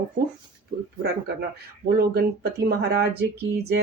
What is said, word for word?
खूप पुराण करणं. बोलो गणपती महाराज की जय.